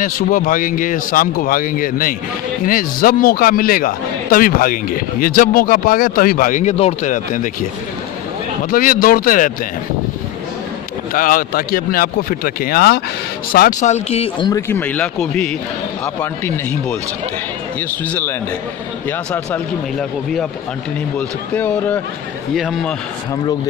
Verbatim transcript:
सुबह भागेंगे शाम को भागेंगे नहीं, इन्हें जब मौका मिलेगा तभी भागेंगे। ये जब मौका पा गए तभी भागेंगे, दौड़ते रहते हैं। देखिए मतलब ये दौड़ते रहते हैं ता, ताकि अपने आप को फिट रखें। यहाँ साठ साल की उम्र की महिला को भी आप आंटी नहीं बोल सकते, ये स्विट्ज़रलैंड है। यहाँ साठ साल की महिला को भी आप आंटी नहीं बोल सकते। और ये हम हम लोग